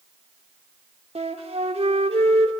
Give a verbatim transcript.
(no speech)